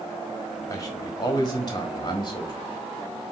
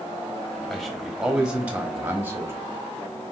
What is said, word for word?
I should be always in time. I'm a soldier.